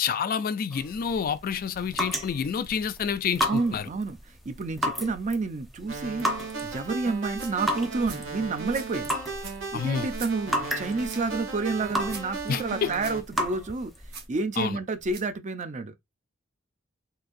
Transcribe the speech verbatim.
చాలామంది ఎన్నో ఆపరేషన్స్ అవి చేయించుకొని, ఎన్నో చేంజెస్ అనేవి అవును. చేయించుకుంటున్నారు. అవును. ఇప్పుడు నేను చెప్పిన అమ్మాయి నేను చూసి ఎవరి అమ్మాయి అంటే నా కూతురు అని నేను నమ్మలేకపోయాను. అమ్మో! ఇదేంటి తను చైనీస్ లాగాను, కొరియన్ లాగాను ఉంది. నా కూతురు అలా తయారవుతుంది రోజు. ఏం అవును. చేయమంటావు చెయ్యి దాటిపోయిందన్నాడు.